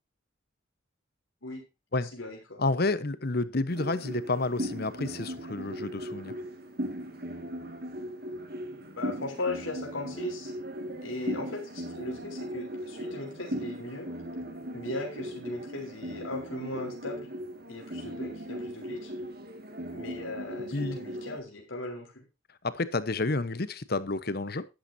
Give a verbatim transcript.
Ouais. En vrai, le le début de Rise, il est pas mal aussi, mais après il s'essouffle le jeu de souvenirs. Bah, franchement, là, je suis à cinquante-six et en fait, ce qui le truc, c'est que celui de deux mille treize, il est mieux, bien que celui de deux mille treize est un peu moins stable et il y a plus de bugs, il y a plus de glitch, mais heu, celui de Oui. deux mille quinze, il est pas mal non plus. Après, tu as déjà eu un glitch qui t'a bloqué dans le jeu?